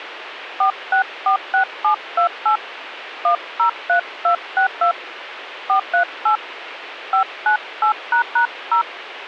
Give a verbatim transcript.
(no speech)